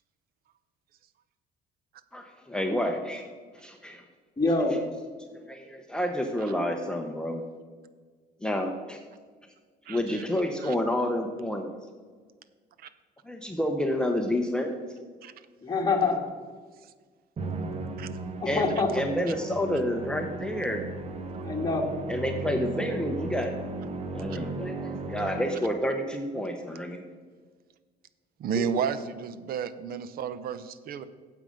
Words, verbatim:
Hey, Wax. Yo, I just realized something, bro. Now, with Detroit scoring all them points, why didn't you go get another defense? and, and Minnesota is right there. I know. And they play the Bengals. You got, God, they scored thirty-two points, my nigga. Me and Waxy just bet Minnesota versus Steelers.